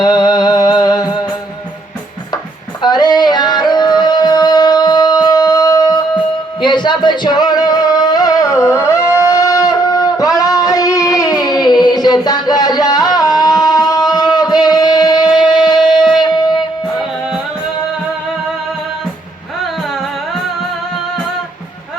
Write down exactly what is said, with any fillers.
अरे यारो ये सब छोड़ो, पढ़ाई से तंग जाओगे।